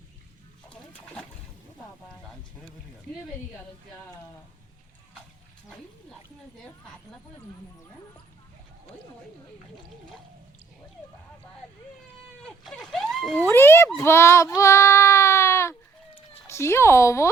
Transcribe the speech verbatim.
ছেড়ে বেরিয়ে গেল ছেড়ে বেরিয়ে গেল যা ওই লাঠি মাছ দিয়ে কাতলা করে ভেঙে নেবো না ওই ওই ওই ওরে বাবা রে ওরে বাবা কি অবস্থা